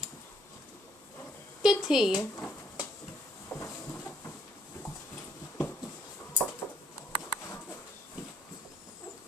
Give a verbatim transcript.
Good tea.